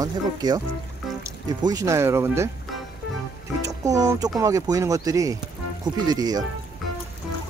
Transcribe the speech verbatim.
해볼게요. 여기 보이시나요 여러분들? 되게 조금 조그맣게 보이는 것들이 구피들이에요.